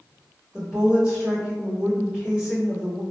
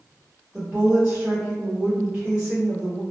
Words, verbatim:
the bullet striking the wooden casing of the